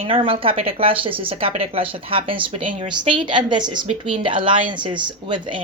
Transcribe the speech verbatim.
Normal capital clash, this is a capital clash that happens within your state, and this is between the alliances within